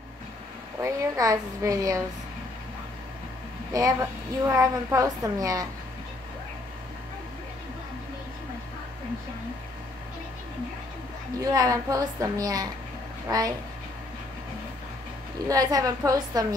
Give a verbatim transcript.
Where are your guys' videos? They haven't, you haven't posted them yet. You haven't posted them yet, right? You guys haven't posted them yet.